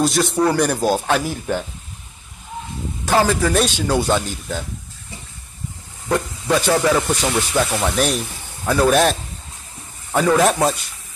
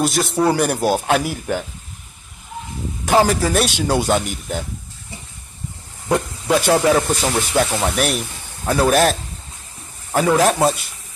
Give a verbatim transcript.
It was just four men involved. I needed that. Commenter Nation knows I needed that. But but y'all better put some respect on my name. I know that. I know that much.